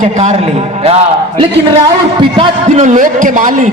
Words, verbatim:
कार ले, लेकिन राहुल पिता तीनों लोक के मालिक